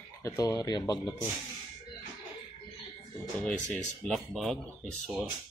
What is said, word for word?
Ito area bag na to. Ito guys is black bag is